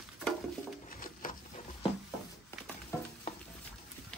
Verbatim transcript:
(no speech)